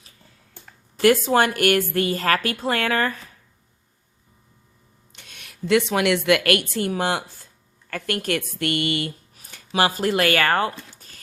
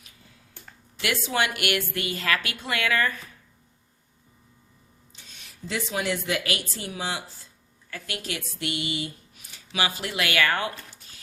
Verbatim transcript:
This one is the Happy Planner. This one is the eighteen month. I think it's the monthly layout.